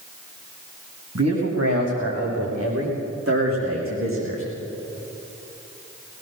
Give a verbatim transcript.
Beautiful grounds are open every Thursday to visitors.